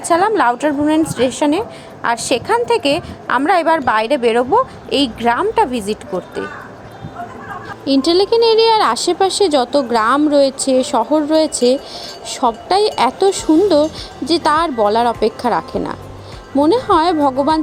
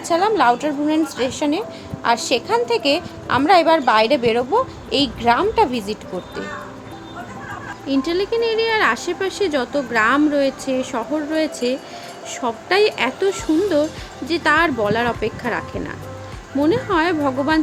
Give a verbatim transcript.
ছিলাম লাউটারব্রুনেন স্টেশনে, আর সেখান থেকে আমরা এবার বাইরে বেরোবো এই গ্রামটা ভিজিট করতে। ইন্টারলেকেন এরিয়ার আশেপাশে যত গ্রাম রয়েছে, শহর রয়েছে, সবটাই এত সুন্দর যে তার বলার অপেক্ষা রাখে না। মনে হয় ভগবান